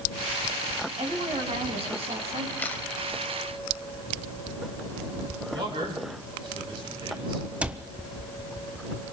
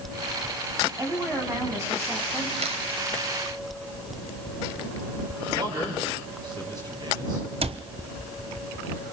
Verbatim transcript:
Everywhere around us is that place. Elder, so Mister Davis.